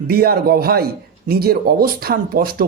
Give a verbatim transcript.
B আর গভাই নিজের অবস্থান স্পষ্ট